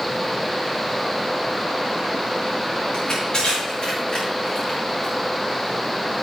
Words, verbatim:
(no speech)